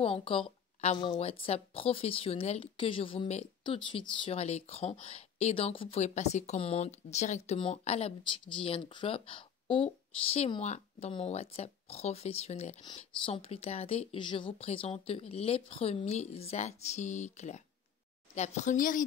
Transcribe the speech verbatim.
ou encore à mon WhatsApp professionnel que je vous mets tout de suite sur l'écran. Et donc, vous pouvez passer commande directement à la boutique Diane Crop ou chez moi dans mon WhatsApp professionnel. Sans plus tarder, je vous présente les premiers articles. La première idée